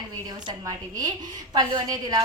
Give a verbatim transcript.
Videos అన్నమాట. ఇవి పళ్ళు అనేది ఇలా